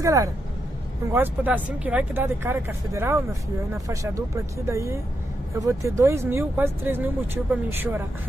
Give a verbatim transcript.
Galera, não gosto do pedacinho que vai que dá de cara com a Federal, meu filho. Aí na faixa dupla aqui, daí eu vou ter dois mil, quase três mil motivos pra mim chorar.